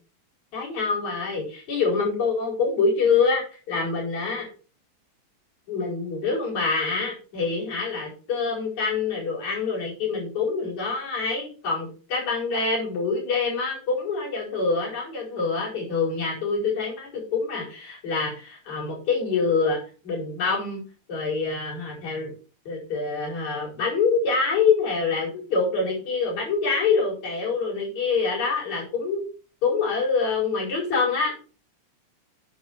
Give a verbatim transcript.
Khác nhau ông ơi, ví dụ mâm cô cúng buổi trưa á, là mình á mình rước ông bà á, thì hả là cơm canh rồi đồ ăn đồ này kia mình cúng mình có ấy, còn cái ban đêm buổi đêm á cúng á, giao thừa đón giao thừa á, thì thường nhà tôi tôi thấy má tôi cúng là là à, một trái dừa, bình bông, rồi à, theo à, bánh trái, theo là chuột rồi này kia, rồi bánh trái rồi kẹo rồi này kia vậy đó, là cúng cúng ở ngoài trước sân á.